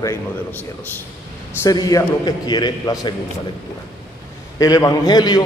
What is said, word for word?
reino de los cielos. Sería lo que quiere la segunda lectura. El Evangelio